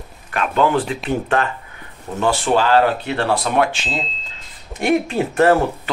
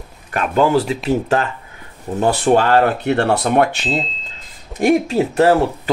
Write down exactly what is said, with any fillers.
Acabamos de pintar o nosso aro aqui da nossa motinha. E pintamos